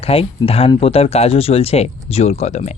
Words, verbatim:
খাই ধান পোতার কাজও চলছে জোর কদমে।